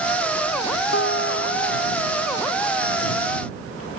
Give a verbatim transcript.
(no speech)